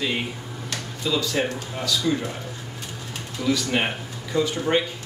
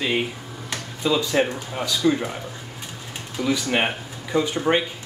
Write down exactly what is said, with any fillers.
a Phillips head uh, screwdriver to loosen that coaster brake.